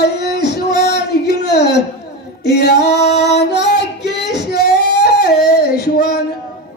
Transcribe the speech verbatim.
شوان يا نكش شوان